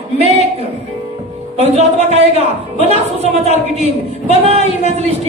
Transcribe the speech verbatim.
make पंचरात्मा कहेगा बना सुसमाचार की टीम, बना इवेंजलिस्ट